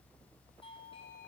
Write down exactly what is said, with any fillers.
(no speech)